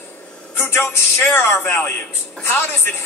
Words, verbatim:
who don't share our values. How does it